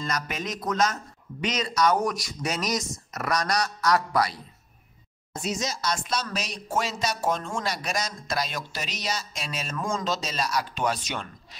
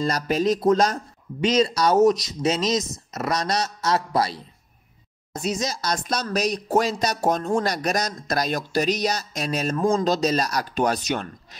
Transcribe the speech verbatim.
la película Bir Avuç Deniz Rana Akbay. Azize Aslan Bey cuenta con una gran trayectoria en el mundo de la actuación.